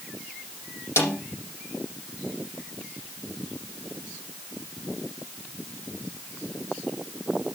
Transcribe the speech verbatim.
(no speech)